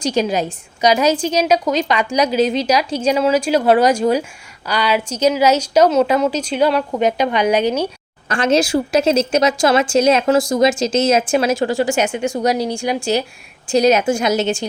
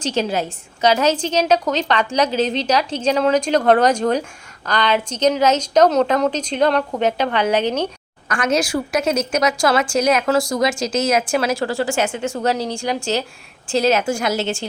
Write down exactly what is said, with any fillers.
Chicken rice. Kadai চিকেনটা খুবই পাতলা, গ্রেভিটা ঠিক যেন মনে হচ্ছিলো ঘরোয়া ঝোল, আর চিকেন রাইসটাও মোটামুটি ছিল, আমার খুব একটা ভাল লাগেনি। আগের স্যুপটাকে দেখতে পাচ্ছ আমার ছেলে এখনও সুগার চেটেই যাচ্ছে, মানে ছোটো ছোটো স্যাশেতে সুগার নিয়ে নিয়েছিলাম চেয়ে ছেলের এত ঝাল লেগেছিল।